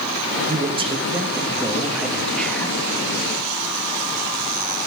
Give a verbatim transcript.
You will take them and go hide in the hat.